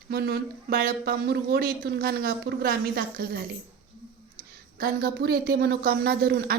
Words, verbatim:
म्हणून बाळप्पा मुरगोड येथून गाणगापूर ग्रामी दाखल झाले. गाणगापूर येथे मनोकामना धरून